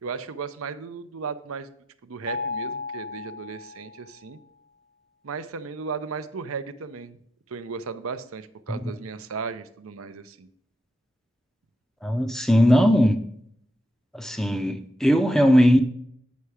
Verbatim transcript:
Eu acho que eu gosto mais do, do lado mais do tipo do rap mesmo, que é desde adolescente assim, mas também do lado mais do reggae também. Eu tô gostado bastante por causa das mensagens e tudo mais assim. Ah, sim, não. Assim, eu realmente